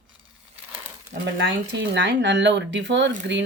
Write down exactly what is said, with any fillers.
number ninety nine நல்ல ஒரு differ green